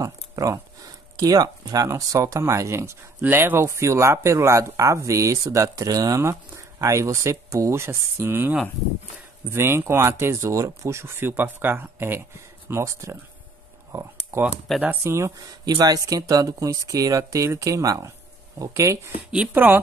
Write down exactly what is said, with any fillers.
Pronto. Aqui, ó, já não solta mais, gente. Leva o fio lá pelo lado avesso da trama. Aí você puxa assim, ó. Vem com a tesoura, puxa o fio para ficar é, mostrando. Ó, corta um pedacinho e vai esquentando com isqueiro até ele queimar, ó. Ok? E pronto.